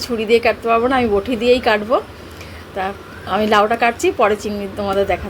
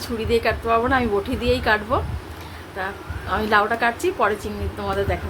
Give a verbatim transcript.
ছুরি দিয়ে কাটতে পারবো না, আমি বটি দিয়েই কাটবো। তা আমি লাউটা কাটছি, পরে চিংড়ি তোমাদের দেখাবো।